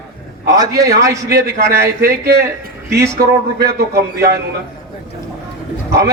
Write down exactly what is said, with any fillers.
आज ये यहाँ इसलिए दिखाने आए थे कि तीस करोड़ रुपया तो कम दिया इन्होंने हमें।